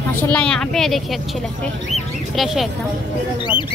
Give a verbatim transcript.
माशाल्लाह यहाँ पे देखिए अच्छे लगते फ्रेश है एकदम।